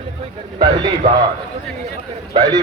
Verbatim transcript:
पहली बार पहली